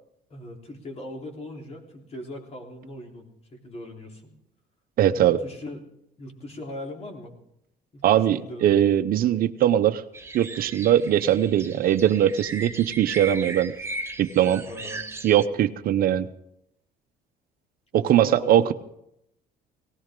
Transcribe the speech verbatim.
Türkiye'de avukat olunca Türk Ceza Kanunu'na uygun şekilde öğreniyorsun. Evet abi. Yurt dışı, yurt dışı hayalin var mı? Yurt Abi e, bizim diplomalar yurt dışında geçerli değil yani. Eder'in ötesinde hiçbir işe yaramıyor ben diplomam. Yok hükmünde yani. Okumasa, oku,